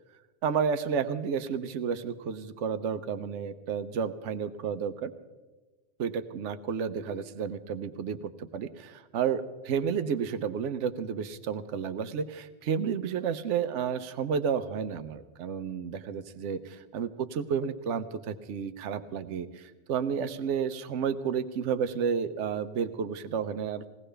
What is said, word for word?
আমার আসলে এখন থেকে আসলে বেশি করে আসলে খোঁজ করা দরকার। মানে একটা জব ফাইন্ড আউট করা দরকার। তো এটা না করলেও দেখা যাচ্ছে যে আমি একটা বিপদেই পড়তে পারি। আর ফ্যামিলির যে বিষয়টা বললেন এটাও কিন্তু বেশ চমৎকার লাগলো। আসলে ফ্যামিলির বিষয়টা আসলে আ সময় দেওয়া হয় না আমার। কারণ দেখা যাচ্ছে যে আমি প্রচুর পরিমাণে ক্লান্ত থাকি, খারাপ লাগে। তো আমি আসলে সময় করে কিভাবে আসলে আ বের করব সেটাও হয় না। আর